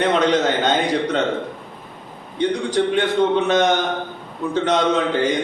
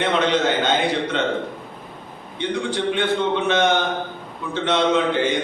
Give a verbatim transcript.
ఏం అడగలేదు ఆయన ఆయనే చెప్తున్నారు ఎందుకు చెప్పులు వేసుకోకుండా ఉంటున్నారు అంటే